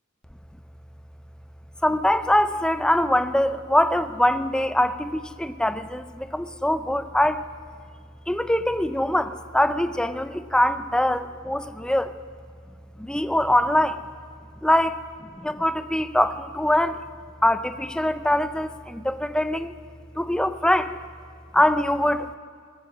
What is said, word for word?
Sometimes I sit and wonder what if one day artificial intelligence becomes so good at imitating humans that we genuinely can't tell who's real, we or online. Like you could be talking to an artificial intelligence interpreting to be your friend, and you would